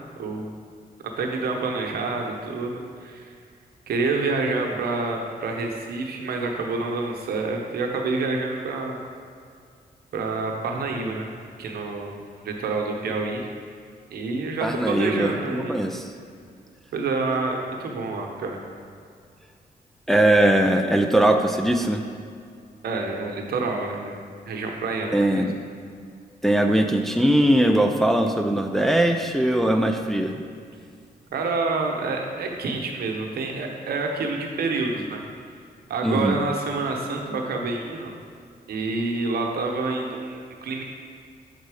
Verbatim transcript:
ou até que deu uma planejada e tudo. Queria viajar pra, pra Recife, mas acabou não dando certo. E acabei viajando pra, pra Parnaíba, né? Aqui no litoral do Piauí. E já tô Parnaíba, não planejando. conheço. Pois é, muito bom lá, cara. É, é litoral que você disse, né? É, é litoral, é região praiana mesmo. Tem, tem aguinha quentinha, igual falam sobre o Nordeste, ou é mais fria? Cara, é, é quente mesmo, tem, é, é aquilo de períodos, né? Agora na Uhum. Semana Santa eu acabei indo e lá tava em um clima